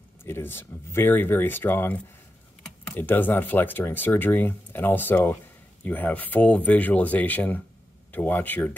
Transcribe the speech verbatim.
It is very, very strong. It does not flex during surgery. And also you have full visualization to watch your